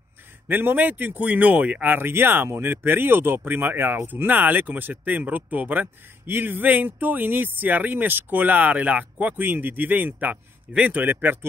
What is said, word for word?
Nel momento in cui noi arriviamo nel periodo prima, autunnale, come settembre-ottobre, il vento inizia a rimescolare l'acqua, quindi diventa, il vento e le perturbazioni